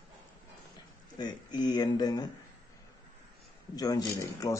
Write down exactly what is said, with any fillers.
ഈ എൻഡ് അങ്ങ് ജോയിൻ ചെയ്ത് ക്ലോസ്